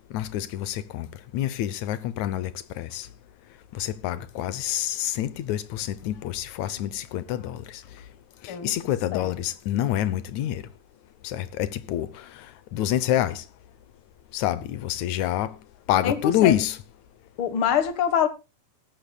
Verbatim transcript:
nas coisas que você compra. Minha filha, você vai comprar no AliExpress, você paga quase cento e dois por cento de imposto se for acima de cinquenta dólares. É e cinquenta dólares não é muito dinheiro, certo? É tipo duzentos reais, sabe? E você já paga tudo isso. O, mais do que o valor